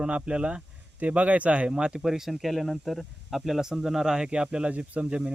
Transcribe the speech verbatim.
आपल्याला ते बघायचं आहे. माती परीक्षण केल्यानंतर आपल्याला समजणार आहे की आपल्याला जिप्सम जमीन